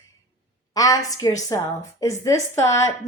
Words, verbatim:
Ask yourself, is this thought